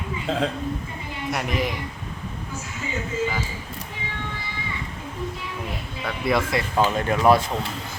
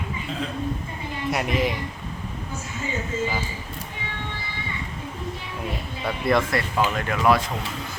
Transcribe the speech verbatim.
แค่นี้เองนะนี่แป๊บเดียวเสร็จต่อเลยเดี๋ยวรอชม